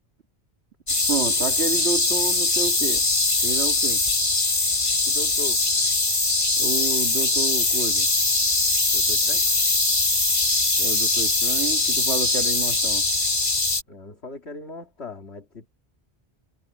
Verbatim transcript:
Pronto, aquele doutor não sei o que. Ele é o que? Que doutor? O doutor coisa. Doutor Estranho? É o Doutor Estranho que tu falou que era imortal. Não, eu falei que era imortal, mas tipo...